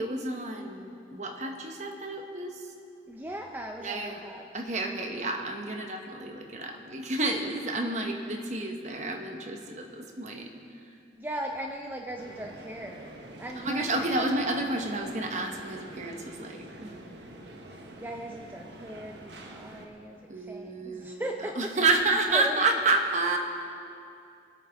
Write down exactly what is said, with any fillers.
It was on Wattpad, you said that it was? Yeah, it was there. On Wattpad. Okay, okay, yeah, I'm gonna definitely look it up because I'm like, the tea is there. I'm interested at this point. Yeah, like, I know you like guys with dark hair. And oh my gosh, okay, that was my other question I was gonna ask what his appearance was like. Yeah, he has like dark hair, he's eyes, like fangs.